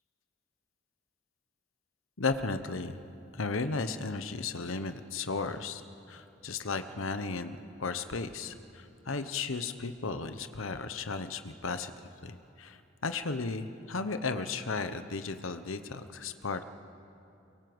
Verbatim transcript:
Definitely. I realize energy is a limited source, just like money and or space. I choose people who inspire or challenge me positively. Actually, have you ever tried a digital detox as part